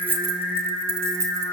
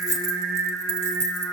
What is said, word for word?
(no speech)